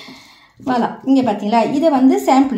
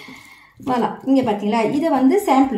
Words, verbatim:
Voilà, இங்க பாத்தீங்களா இது வந்து சாம்பிள்